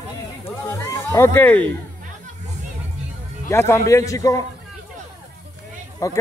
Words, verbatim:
Ok. ¿Ya están bien, chicos?